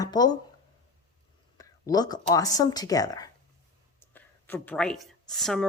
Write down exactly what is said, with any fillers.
apple look awesome together for bright summer